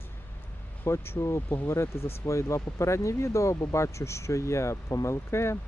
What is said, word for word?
Хочу поговорити за свої два попередні відео, бо бачу, що є помилки.